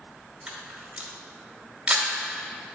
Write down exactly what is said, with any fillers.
(no speech)